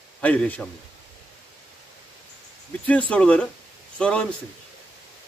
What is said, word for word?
Hayır yaşamıyor. Bütün soruları soralım istedik.